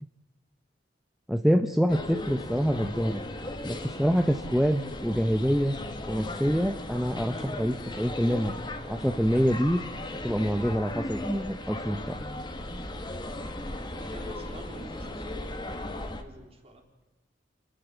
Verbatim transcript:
اصل هي بص واحد صفر الصراحه غداره. بس الصراحه كسكواد وجاهزيه ونفسيه انا ارشح باريس تسعين في المية انها تصعد. عشرة في المية دي تبقى معجزه لو حصلت ان ارسنال صعد.